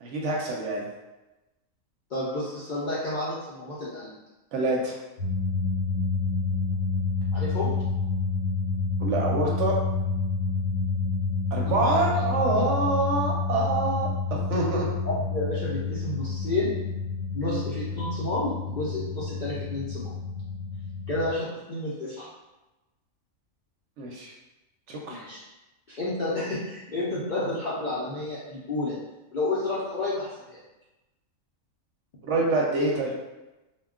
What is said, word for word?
اكيد هكسب يعني. طب بص السؤال ده، كم عدد صمامات القلب؟ ثلاثة. عارفهم؟ والأورطة أربعة. آه آه يا باشا بيتقسم نصين، نص فيه اتنين صمام، جزء النص التاني فيه اتنين صمام. كده يا باشا انت اتنين من تسعة. ماشي، شكرا. ماشي. امتى امتى انتهت الحرب العالمية الأولى؟ ولو قلت رقم قريب هحسبها لك. قريب بقد إيه طيب؟